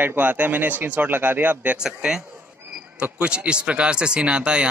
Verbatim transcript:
Side को आते हैं। मैंने स्क्रीनशॉट लगा दिया, आप देख सकते हैं। तो कुछ इस प्रकार से सीन आता है।